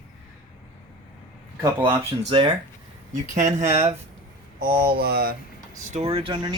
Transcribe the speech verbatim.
Couple options there. You can have all uh, storage underneath.